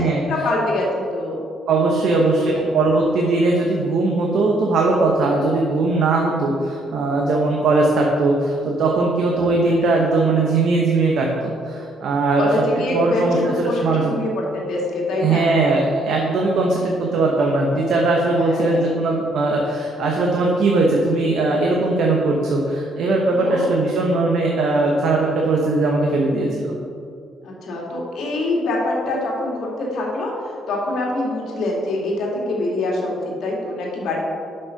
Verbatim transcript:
হ্যাঁ। অনেকটা পাল্টে গেছে তো। অবশ্যই, অবশ্যই। পরবর্তী দিনে যদি ঘুম হতো তো ভালো কথা। যদি ঘুম না হতো আ যেমন কলেজ থাকতো, তো তখন কি হতো ওই দিনটা একদম মানে ঝিমিয়ে, ঝিমিয়ে কাটতো। আর কলেজে সবথেকে গিয়ে বড় সমস্যা বেঞ্চের ছিল উপর গিয়ে মানসিক ঘুমিয়ে পড়তেন ডেস্কে, তাই না? হ্যাঁ, একদমই কনসেনট্রেট করতে পারতাম না। টিচাররা আসলে বলছিলেন যে, হ্যাঁ। "তোমার আ আসলে তোমার কি হয়েছে? তুমি আ এরকম কেন করছো?" এবার ব্যাপারটা আসলে ও! ভীষণ ধরনের আ খারাপ একটা পরিস্থিতিতে আমাকে ফেলে দিয়েছিল। আচ্ছা, তো এই ব্যাপারটা যখন ঘটতে থাকলো, তখন আপনি বুঝলেন যে এটা থেকে বেরিয়ে আসা উচিত, তাই তো? নাকি বাড়ি